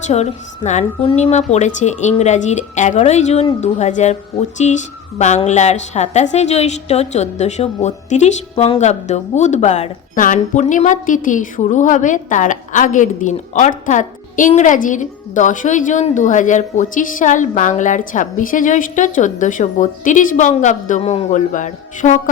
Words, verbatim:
বছর স্নান পূর্ণিমা পড়েছে ইংরাজির এগারোই জুন দু হাজার পঁচিশ, বাংলার সাতাশে জ্যৈষ্ঠ চোদ্দোশো বত্রিশ বঙ্গাব্দ বুধবার। স্নান পূর্ণিমার তিথি শুরু হবে তার আগের দিন অর্থাৎ ইংরাজির দশই জুন দু হাজার পঁচিশ সাল, বাংলার ছাব্বিশে জ্যৈষ্ঠ চোদ্দোশো বত্রিশ বঙ্গাব্দ মঙ্গলবার সকাল